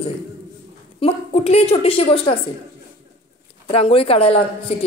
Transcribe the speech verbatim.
मग कुठलीही छोटीशी गोष्ट असेल, रांगोळी काढायला शिकले